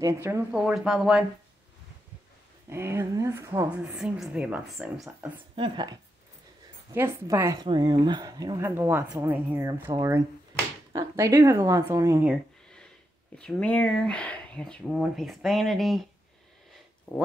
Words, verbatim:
denser in the floors, by the way. And this closet seems to be about the same size. Okay. Guess the bathroom. They don't have the lights on in here, I'm sorry. Oh, they do have the lights on in here. Get your mirror, get your one-piece vanity.